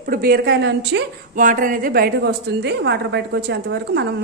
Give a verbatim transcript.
ఇప్పుడు బీరకాయలోంచి వాటర్ అనేది బయటకు వస్తుంది. వాటర్ బయటకు వచ్చేంత వరకు మనం